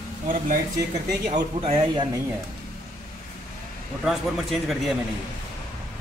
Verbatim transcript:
और अब light check करते हैं कि आउटपुट आया या नहीं आया। और ट्रांसफार्मर चेंज कर दिया मैंने ये।